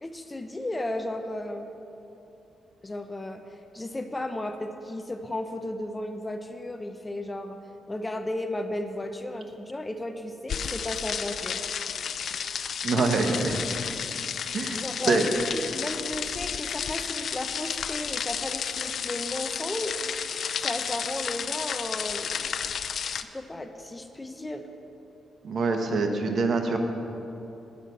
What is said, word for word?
Et tu te dis, euh, genre, euh, genre euh, je sais pas moi, peut-être qu'il se prend en photo devant une voiture, il fait genre, regardez ma belle voiture, un truc du genre, et toi tu sais que c'est pas sa voiture. Ouais. Genre, euh, C'est même le fait que ça facilite la fausseté et ça facilite le mensonge, ça, ça rend les gens euh, psychopathes, si je puis dire. ouais, c'est tu dénatures.